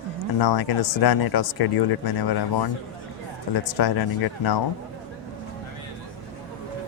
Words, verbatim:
Mm-hmm. And now I can just run it or schedule it whenever I want. So let's try running it now.